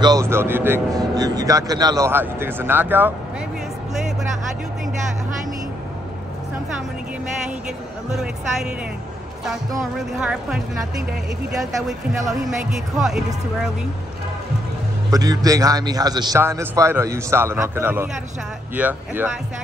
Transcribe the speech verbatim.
goes though? Do you think you, you got Canelo? How, you think it's a knockout? Maybe a split, but I, I do think that Jaime, sometimes when he get mad, he gets a little excited and starts throwing really hard punches. And I think that if he does that with Canelo, he may get caught if it's too early. But do you think Jaime has a shot in this fight, or are you solid on Canelo? He got a shot. Yeah, That's yeah.